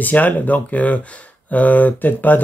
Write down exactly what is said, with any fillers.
spécial, donc euh, euh, peut-être pas